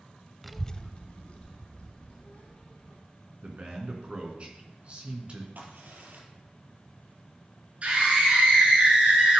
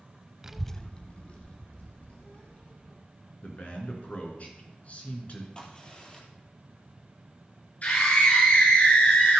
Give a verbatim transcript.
The band approached, seemed to